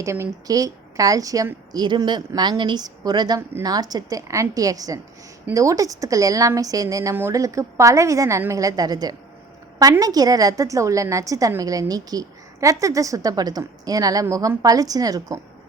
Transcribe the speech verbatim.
Vitamin K, calcium, இரும்பு, manganese, புரதம், நார்ச்சத்து, ஆன்டி ஆக்சிடென்ட். இந்த ஊட்டச்சத்துக்கள் எல்லாமே சேர்ந்து நம்ம உடலுக்கு பலவித நன்மைகளை தருது. பண்ணைக்கீரை ரத்தத்தில் உள்ள நச்சுத்தன்மைகளை நீக்கி ரத்தத்தை சுத்தப்படுத்தும். இதனால் முகம் பளிச்சுன்னு இருக்கும்.